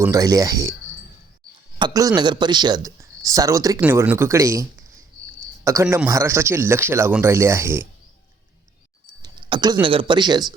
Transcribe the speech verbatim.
होऊन राहिले आहे. अकलूज नगर परिषद सार्वत्रिक निवडणुकीकडे अखंड महाराष्ट्राचे लक्ष लागून राहिले आहे. अकलूज नगर परिषद